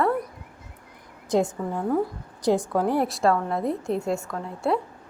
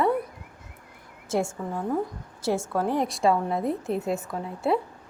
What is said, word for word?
చేసుకున్నాను. చేసుకొని ఎక్స్ట్రా ఉన్నది తీసేసుకొని అయితే